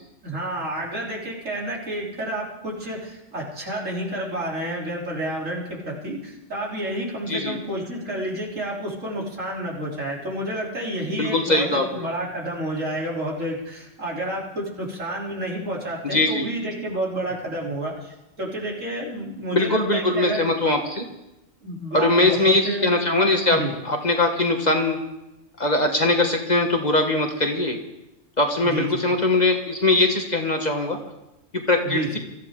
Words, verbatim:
हाँ, अगर देखिए क्या है ना कि अगर आप कुछ अच्छा नहीं कर पा रहे हैं अगर पर्यावरण के प्रति, तो आप यही कम जी, से कम जी। कोशिश कर लीजिए कि आप उसको नुकसान ना पहुँचाएँ। तो मुझे लगता है यही बिल्कुल एक सही बहुत कहा आपने। बड़ा कदम हो जाएगा, बहुत एक अगर आप कुछ नुकसान भी नहीं पहुँचाते हैं, जी, तो जी। भी देखिए बहुत बड़ा कदम होगा। क्योंकि देखिए मुझे बिल्कुल, लगता है बिल्कुल, कि मैं अगर सहमत हूँ आपसे और ब मैं इसमें ये बहुत से चीज़ कहना चाहूँगा जैसे आप जी। आपने कहा कि नुकसान अगर अच्छा नहीं कर सकते हैं तो बुरा भी मत करिए। तो आपसे मैं जी, बिल्कुल जी। सहमत हूँ, मैं इसमें ये चीज़ कहना चाहूँगा कि जी, प्रकृति जी।